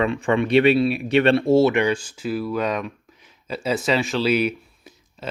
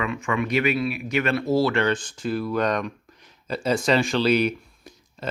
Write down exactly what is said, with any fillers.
from from giving given orders to um, essentially